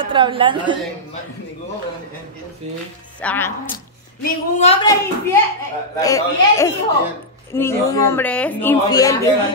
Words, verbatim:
Otra hablando. Ningún hombre es infiel. Ah. Ningún hombre es infiel. Eh, Él dijo. Ningún hombre es infiel.